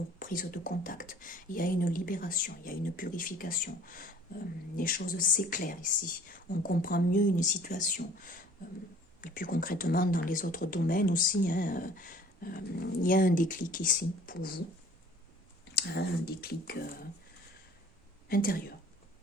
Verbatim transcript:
prise de contact. Il y a une libération, il y a une purification. Euh, les choses s'éclairent ici. On comprend mieux une situation. Euh, et puis concrètement, dans les autres domaines aussi, hein, euh, euh, il y a un déclic ici pour vous. Un déclic euh, intérieur.